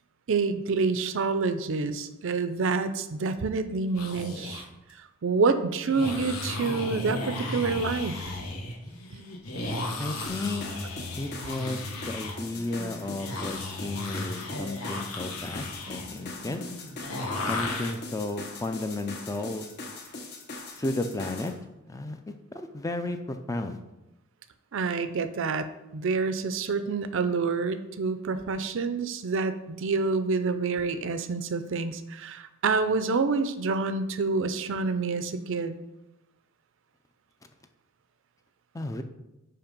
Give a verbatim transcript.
A glaciologist, uh, that's definitely niche. What drew you to that particular line? I think it was the idea of working with something so vast and ancient, something so fundamental to the planet. Uh, it felt very profound. I get that there's a certain allure to professions that deal with the very essence of things. I was always drawn to astronomy as a kid. Oh,